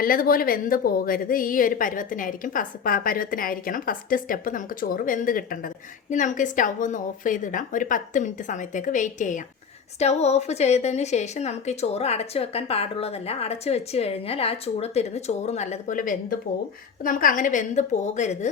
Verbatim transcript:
നല്ലതുപോലെ വെന്ത് പോകരുത്. ഈ ഒരു പരുവത്തിനായിരിക്കും ഫസ്റ്റ് പരുവത്തിനായിരിക്കണം ഫസ്റ്റ് സ്റ്റെപ്പ് നമുക്ക് ചോറ് വെന്ത് കിട്ടേണ്ടത്. ഇനി നമുക്ക് സ്റ്റൗ ഒന്ന് ഓഫ് ചെയ്തിടാം. ഒരു പത്ത് മിനിറ്റ് സമയത്തേക്ക് വെയിറ്റ് ചെയ്യാം. സ്റ്റൗ ഓഫ് ചെയ്തതിന് ശേഷം നമുക്ക് ഈ ചോറ് അടച്ചു വെക്കാൻ പാടുള്ളതല്ല. അടച്ചു വെച്ച് കഴിഞ്ഞാൽ ആ ചൂടത്തിരുന്ന് ചോറ് നല്ലതുപോലെ വെന്ത് പോകും. നമുക്ക് അങ്ങനെ വെന്ത് പോകരുത്.